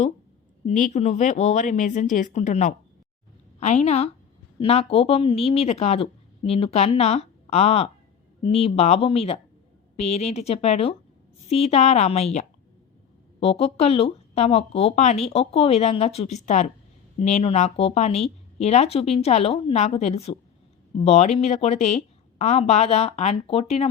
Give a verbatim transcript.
నీకు నువ్వే over imagine చేసుకుంటున్నావు. అయినా నా కోపం నీ మీద కాదు, నిన్ను కన్నా ఆ నీ బాబు మీద. పేరేంటి చెప్పాడు? సీతారామయ్య. ఒక్కొక్కళ్ళు తమ కోపాన్ని ఒక్కో విధంగా చూపిస్తారు. నేను నా కోపాన్ని ఎలా చూపించాలో నాకు తెలుసు. బాడీ మీద కొడితే ఆ బాధ అండ్ కొట్టిన